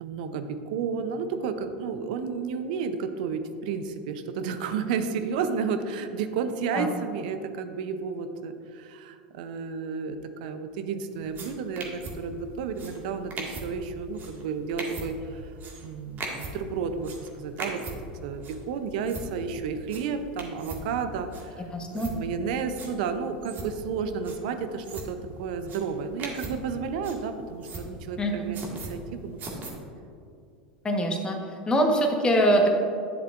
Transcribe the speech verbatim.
Много бекона, ну, такое, как, ну, он не умеет готовить, в принципе, что-то такое серьезное. Вот бекон с Так. яйцами- это как бы его вот, э, такая вот единственное блюдо, наверное, которое он готовит. Иногда он это всё еще, ну, как бы делает такой, м, бутерброд, можно сказать, да, вот этот, э, бекон, яйца, еще и хлеб, там, авокадо, Ясно. майонез. Ну да, ну, как бы сложно назвать это что-то такое здоровое. Но я как бы позволяю, да, потому что, ну, человек Мгм. проявляет инициативу. Конечно. Но он всё-таки, э, так